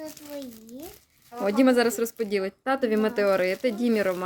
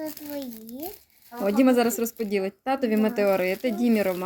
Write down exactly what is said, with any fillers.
Твої. О, Діма зараз розподілить. Татові метеорити, Дімі ромашки.